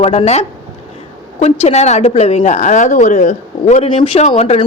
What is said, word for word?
உடனே கொஞ்ச நேரம் அடுப்பில் வைங்க. அதாவது ஒரு ஒரு நிமிஷம் ஒன்றரை நிமிஷம்